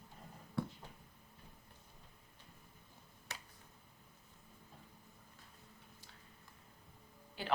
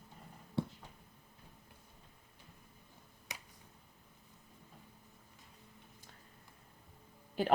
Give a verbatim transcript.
It